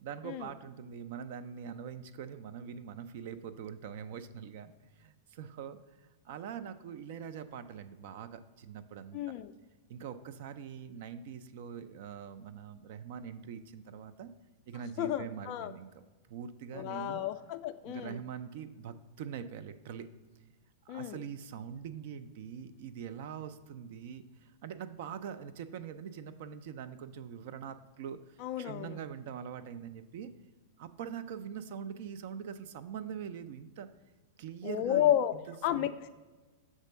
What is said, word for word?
దానికో హ్మ్. పాటుంటుంది. మనం దాన్ని అన్వయించుకొని, మనం విని, మనం ఫీలయిపోతూ ఉంటాం ఎమోషనల్‌గా. సో, అలా నాకు ఇళయరాజా పాటలండి బాగా చిన్నప్పుడంతా. హ్మ్. ఇంకా ఒక్కసారి నైంటీస్‌లో ఆహ్, మన 'రెహమాన్' ఎంట్రీ ఇచ్చిన తర్వాత, ఇక నా జీవితమే ఆ! మారిపోయిందింక. పూర్తిగా నేను వావ్! ఇంక హ్మ్. 'రెహమాన్‌కి' భక్తుడినయిపోయా లిటరల్లీ. అసలు ఈ హ్మ్. సౌండింగేంటి? ఇది ఎలా వస్తుంది? అంటే నాకు బాగా చెప్పాను గదండీ! చిన్నప్పటి నుంచి దాన్ని కొంచెం వివరణాత్మకులు అవునవును. క్షుణ్ణంగా వినటం అలవాటయిందని జెప్పి. అప్పటిదాకా విన్న సౌండ్‌కి, ఈ సౌండ్‌కి అసలు సంబంధమే లేదు. ఇంత క్లియర్‌గా ఇన్ ఓహ్! ఇంత ఆ! Mix simple